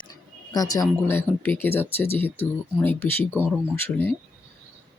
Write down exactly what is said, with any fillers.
কাঁচা আমগুলা এখন পেকে যাচ্ছে যেহেতু অনেক বেশি গরম আসলে।